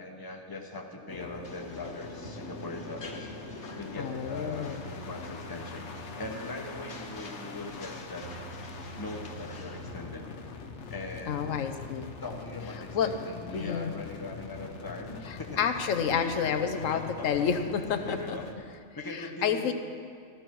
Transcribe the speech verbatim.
And you just have to pay around ten dollars, Singaporean dollars, to get uh, quantum catching. And right away you will get the load that you're extended. And oh, I see. Well, we are running out of time. actually, actually, I was about to tell you. I think